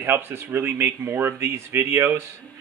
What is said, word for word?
It helps us really make more of these videos.